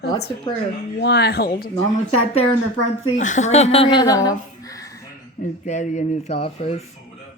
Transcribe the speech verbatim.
Lots of prayer. Wild. Mama sat there in the front seat praying her head off. His daddy in his office.